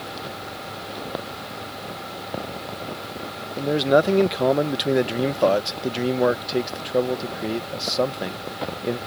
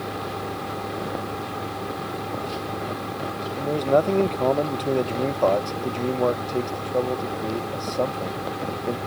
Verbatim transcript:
And there's nothing in common between the dream thoughts if the dream work takes the trouble to create a something in